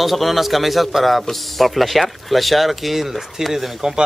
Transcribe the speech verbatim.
Vamos a poner unas camisas para, pues... ¿Para flashear? Flashear aquí en las tires de mi compa.